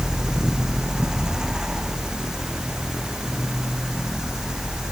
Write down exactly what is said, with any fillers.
(no speech)